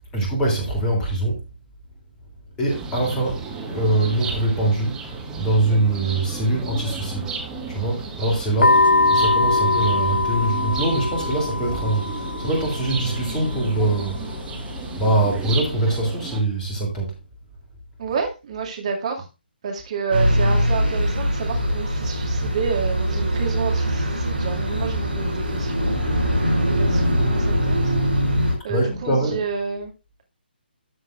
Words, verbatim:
Et du coup, bah, il s'est retrouvé en prison. Et à la fin, euh, ils l'ont trouvé pendu dans une cellule anti-suicide. Tu vois? Alors c'est là où ça commence un peu la, la théorie du complot, mais je pense que là, ça peut être un, ça peut être un sujet de discussion pour, euh, bah, pour une autre conversation si, si ça te tente. Ouais, moi je suis d'accord. Parce que euh, c'est assez intéressant de savoir comment il s'est suicidé euh, dans une prison anti-suicide. Genre, moi j'ai posé des questions. Parce que ça me tente. Euh, Ouais, du coup, on se dit. Euh,